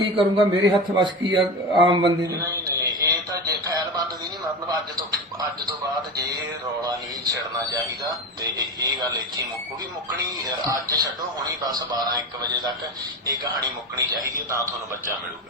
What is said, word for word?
ਕੀ ਕਰੂੰਗਾ, ਮੇਰੇ ਹੱਥ ਵਸ ਕੀ ਆ ਆਮ ਬੰਦੇ ਦੇ। ਨਹੀਂ ਨਹੀਂ ਇਹ ਤਾਂ ਜੇ ਖੈਰਬੰਦ ਦੀ ਨਹੀਂ, ਮਤਲਬ ਅੱਜ ਤੋਂ ਅੱਜ ਤੋਂ ਬਾਅਦ ਜੇ ਰੌਲਾ ਨਹੀਂ ਛਿੜਨਾ ਚਾਹੀਦਾ ਤੇ ਇਹ ਗੱਲ ਇੱਥੇ ਮੁੱਕੂਗੀ। ਮੁੱਕਣੀ ਅੱਜ ਛੱਡੋ, ਹੁਣੀ ਬਸ ਬਾਰਾਂ ਇੱਕ ਵਜੇ ਤੱਕ ਇਹ ਕਹਾਣੀ ਮੁੱਕਣੀ ਚਾਹੀਦੀ, ਤਾਂ ਤੁਹਾਨੂੰ ਬੱਚਾ ਮਿਲੂਗਾ।